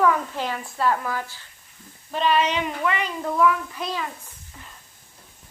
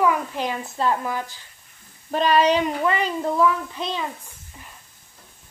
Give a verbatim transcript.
long pants that much, but I am wearing the long pants.